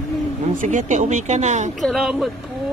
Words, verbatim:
Sige, te, uwi ka na. Salamat po.